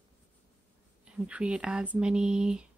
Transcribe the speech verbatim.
and create as many